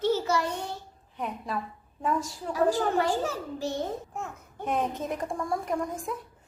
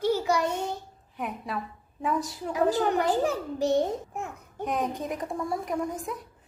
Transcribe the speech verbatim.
ঠিক আছে হ্যাঁ নাও নাও শুরু করো শুরু করো হ্যাঁ খেয়ে দেখো তো মাম্মাম কেমন হয়েছে